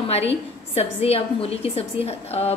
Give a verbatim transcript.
हमारी सब्जी, अब मूली की सब्जी